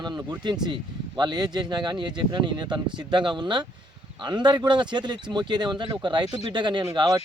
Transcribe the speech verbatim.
నన్ను గుర్తించి వాళ్ళు ఏది చేసినా కానీ ఏది చెప్పినా నేను తనకు సిద్ధంగా ఉన్నా. అందరికి కూడా చేతులు ఇచ్చి మొక్కేది ఏమంటే ఒక రైతు బిడ్డగా నేను కాబట్టి